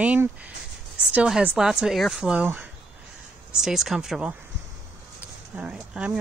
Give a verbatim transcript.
Rain still has lots of airflow, stays comfortable. All right, I'm